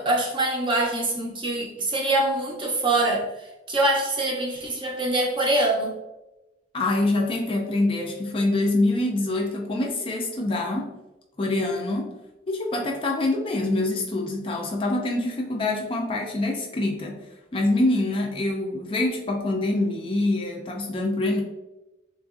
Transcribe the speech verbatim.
Eu acho que uma linguagem assim que seria muito fora, que eu acho que seria bem difícil de aprender é coreano. Ah, eu já tentei aprender, acho que foi em dois mil e dezoito que eu comecei a estudar coreano. E, tipo, até que tava indo bem os meus estudos e tal. Eu só tava tendo dificuldade com a parte da escrita. Mas, menina, eu veio, tipo, a pandemia, eu tava estudando pro Enem.